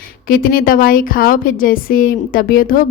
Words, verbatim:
कितनी दवाई खाओ फिर जैसी तबीयत हो